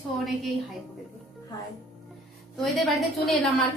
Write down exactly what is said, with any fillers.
অনেকেই হাই করে দিই। হাই। তো এদের বাড়িতে চলে এলাম আর